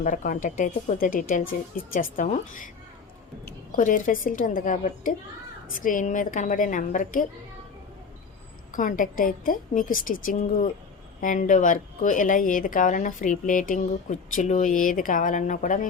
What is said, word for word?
Number contact అయితే కొద్దిగా details ఇచ్చేస్తాము. కొరియర్ ఫెసిలిటీ ఉంది కాబట్టి స్క్రీన్ మీద కనబడే నెంబర్కి కాంటాక్ట్ అయితే మీకు స్టిచ్చింగు అండ్ వర్క్ ఇలా ఏది కావాలన్నా ఫ్రీ ప్లేటింగ్ కుచ్చులు ఏది కావాలన్నా కూడా